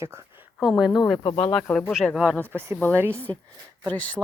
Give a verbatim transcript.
Так, поминули, побалакали. Боже, як гарно. Спасибо Ларісі. Прийшла.